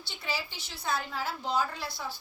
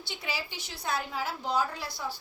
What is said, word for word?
Crepe tissue sari madam, border less వస్తుంది.